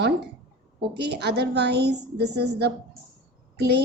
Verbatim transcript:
bond. Okay, otherwise this is the clay